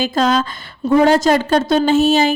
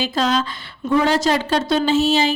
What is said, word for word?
ने कहा, घोड़ा चढ़कर तो नहीं आई?